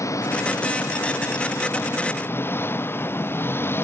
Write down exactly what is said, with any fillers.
(no speech)